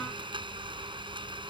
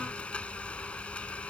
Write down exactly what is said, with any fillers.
(no speech)